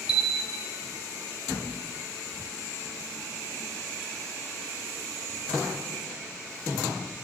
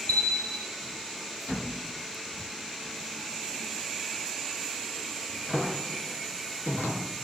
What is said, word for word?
(no speech)